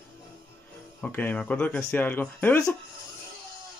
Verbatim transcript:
Ok, me acuerdo que hacía algo... ¡Eh!